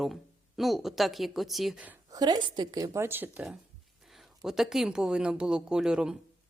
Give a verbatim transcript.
Ну, отак, як оці хрестики, бачите? Отаким повинно було кольором